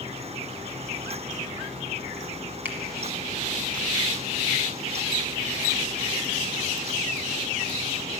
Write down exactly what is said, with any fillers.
(no speech)